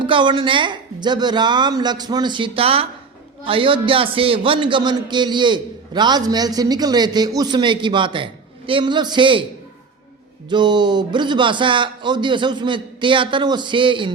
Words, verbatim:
का वर्णन है जब राम लक्ष्मण सीता अयोध्या से वन गमन के लिए राजमहल से निकल रहे थे, उस समय की बात है। ते मतलब से जो ब्रज भाषा अवधि भाषा उसमें ते आता ना, वो से